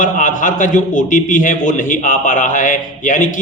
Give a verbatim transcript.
पर आधार का जो ओटीपी है वो नहीं आ पा रहा है, यानी कि